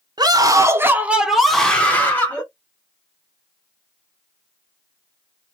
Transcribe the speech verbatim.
Oh, God!